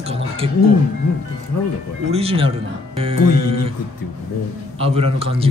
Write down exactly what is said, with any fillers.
かな結構、うんうん、なるほどこれオリジナルなすごいいい肉っていうかもう油の感じ